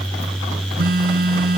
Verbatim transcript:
(no speech)